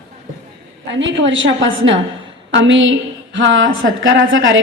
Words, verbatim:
अनेक वर्षापासून आम्ही हा सत्काराचा कार्यक्रम